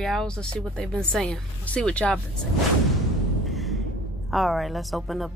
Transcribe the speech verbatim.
Y'all, let's see what they've been saying. Let's see what y'all been saying. All right, let's open up